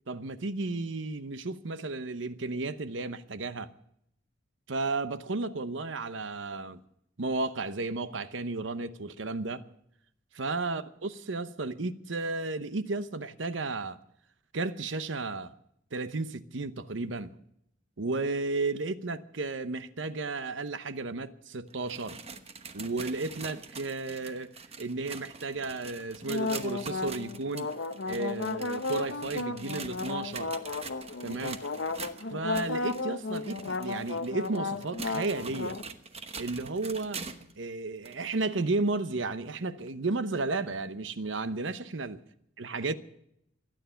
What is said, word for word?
طب ما تيجي نشوف مثلا الامكانيات اللي هي محتاجاها. فبدخل لك والله على مواقع زي موقع كان يورانت والكلام ده. فبص يا اسطى، لقيت لقيت يا اسطى محتاجه كارت شاشه ثلاثين ستين تقريبا. ولقيت لك محتاجه اقل حاجه رامات ستاشر. ولقيت لك آه، ان هي محتاجه آه، اسمه ايه ده ده بروسيسور يكون كور اي خمسة الجيل ال اتناشر. تمام. فلقيت يا اسطى، لقيت يعني لقيت مواصفات خياليه، اللي هو آه، احنا كجيمرز، يعني احنا كجيمرز غلابه، يعني مش ما عندناش احنا الحاجات